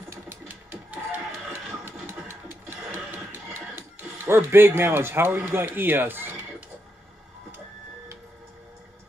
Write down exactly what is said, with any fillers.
We're big mammals. How are you going to eat us?